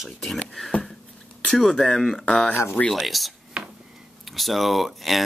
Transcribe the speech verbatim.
Actually, damn it. Two of them uh, have relays. So, and